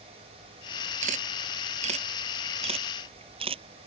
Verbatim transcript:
(no speech)